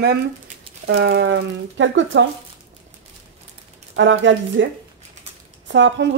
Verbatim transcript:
même euh, quelques temps à la réaliser. Ça va prendre